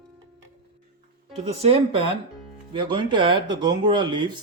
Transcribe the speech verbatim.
To the same pan, we are going to add the gongura leaves.